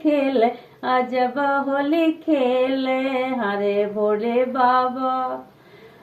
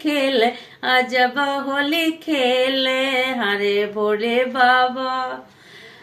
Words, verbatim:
खेले आजब होली खेले हरे भोले बाबा।